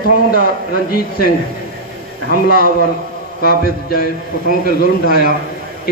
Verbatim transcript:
इथों दा रंजीत सिंह हमलावर काबिज जै उथों के जुल्म ढाया